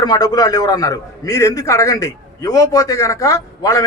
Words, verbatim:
మా డబ్బులు వాళ్ళు ఎవరు అన్నారు. మీరు ఎందుకు అడగండి, ఇవ్వకపోతే గనక వాళ్ళ